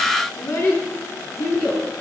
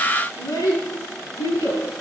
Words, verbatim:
Where is video?